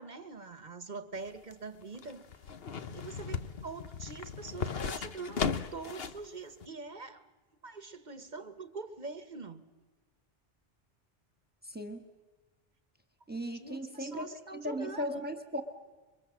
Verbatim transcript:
né, a as lotéricas da vida, e você vê que todo dia as pessoas estão ajudando, todos os dias. E é uma instituição do governo. Sim. E quem sempre acredita nisso é os mais pobres.